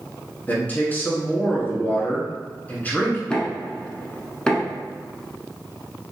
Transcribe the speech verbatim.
Then take some more of the water and drink it.